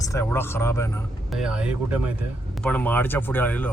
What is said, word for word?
रस्ता एवढा खराब आहे ना. हे आहे कुठे माहिती आहे, पण महाडच्या पुढे आलेलो